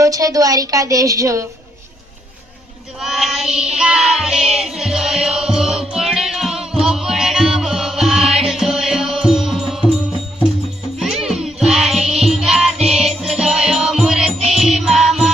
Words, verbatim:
છે દ્વારિકાધીશ જોયો. દ્વારિકાધીશ જોયો, ગોકુળનો ગોકુળનો ગોવાળ જોયો. દ્વારિકાધીશ જોયો, મૂર્તિમાં